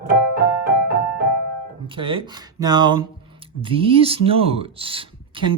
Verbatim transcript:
Okay, now these notes can